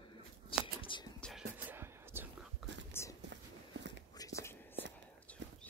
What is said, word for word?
지어준 저를 사하여 좀 가깝지 우리 주를 사하여 주옵시고